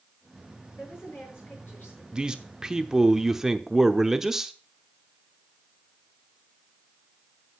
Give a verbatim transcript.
These people you think were religious?